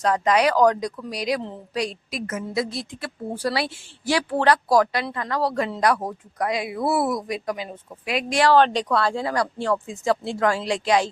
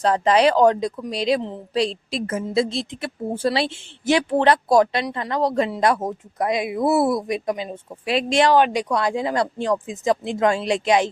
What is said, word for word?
आता है। और देखो मेरे मुंह पे इतनी गंदगी थी कि पूछो नहीं, ये पूरा कॉटन था ना वो गंदा हो चुका है। फिर तो मैंने उसको फेंक दिया। और देखो आज है ना मैं अपनी ऑफिस से अपनी ड्राइंग लेके आई